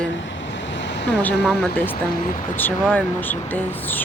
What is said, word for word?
Ну, може, мама десь там відпочиває, може, десь